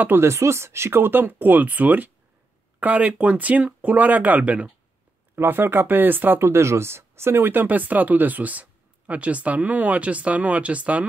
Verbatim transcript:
latul de sus și căutăm colțuri care conțin culoarea galbenă. La fel ca pe stratul de jos. Să ne uităm pe stratul de sus. Acesta nu, acesta nu, acesta nu.